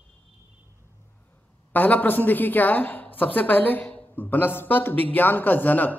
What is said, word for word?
पहला प्रश्न देखिए क्या है। सबसे पहले, वनस्पति विज्ञान का जनक